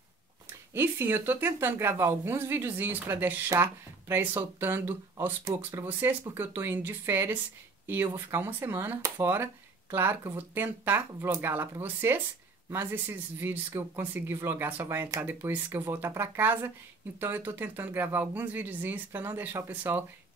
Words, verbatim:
Enfim, eu tô tentando gravar alguns videozinhos para deixar, para ir soltando aos poucos para vocês, porque eu tô indo de férias e eu vou ficar uma semana fora. Claro que eu vou tentar vlogar lá para vocês, mas esses vídeos que eu consegui vlogar só vai entrar depois que eu voltar para casa. Então eu tô tentando gravar alguns videozinhos para não deixar o pessoal